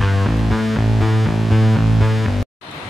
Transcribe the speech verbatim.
(no speech)